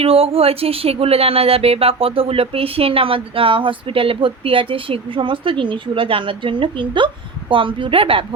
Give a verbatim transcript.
রোগ হয়েছে সেগুলো জানা যাবে, বা কতগুলো পেশেন্ট আমাদের হসপিটালে ভর্তি আছে সে সমস্ত জিনিসগুলো জানার জন্য কিন্তু কম্পিউটার ব্যবহার